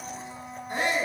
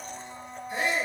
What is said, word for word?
(no speech)